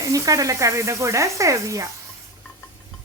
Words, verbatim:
ഇനി കടലക്കറിയുടെ കൂടെ സെർവ് ചെയ്യാം.